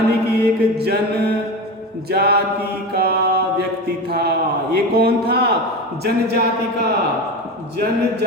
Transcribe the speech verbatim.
कि एक जन जाति का व्यक्ति था। ये कौन था? जनजाति का जन